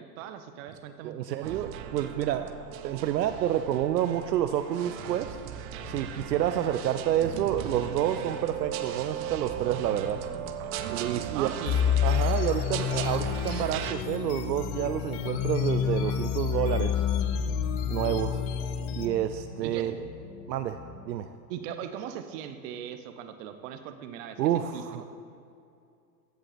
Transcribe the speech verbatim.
virtual, así que a ver, cuéntame. ¿En serio? Pues mira, en primera te recomiendo mucho los Oculus Quest. Si quisieras acercarte a eso, los dos son perfectos, no necesitas los tres, la verdad. Y, y, okay. Ajá, y ahorita, ahorita están baratos, ¿eh? Los dos ya los encuentras desde doscientos dólares nuevos. Y este... ¿Y mande, dime. ¿Y, qué, ¿Y cómo se siente eso cuando te lo pones por primera vez? ¿Qué sentiste?